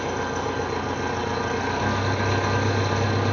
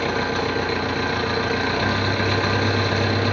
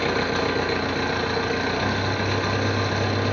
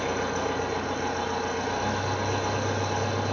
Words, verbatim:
(no speech)